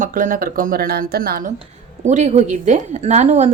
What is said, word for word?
ಮಕ್ಕಳನ್ನ ಕರ್ಕೊಂಬರೋಣ ಅಂತ ನಾನು ಊರಿಗೆ ಹೋಗಿದ್ದೆ. ನಾನು ಒಂದು